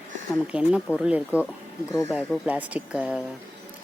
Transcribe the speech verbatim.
நமக்கு என்ன பொருள் இருக்கோ க்ரோ பேக்கோ பிளாஸ்டிக்